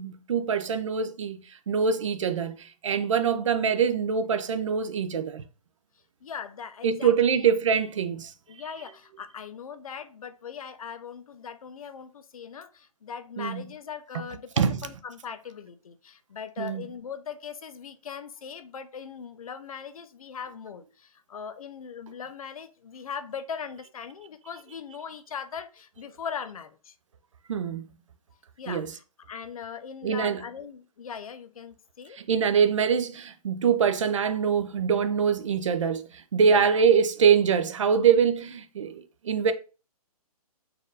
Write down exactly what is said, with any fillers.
two person knows e- knows each other, and one of the marriage no person knows each other. Yeah, that It's exactly. totally different things. Yeah, yeah, I, I know that, but why I, I want to, that only I want to say na, that Hmm. marriages are uh, depend upon compatibility, but uh, Hmm. in both the cases we can say, but in love marriages we have more. Uh, in love marriage we have better understanding because we know each other before our marriage. Hmm. Yeah, Yes. and uh, in In love, an arrange, yeah, yeah, you can say. in arranged marriage, two person are no don't knows each others. They Yeah, are a strangers. How they will eh, invest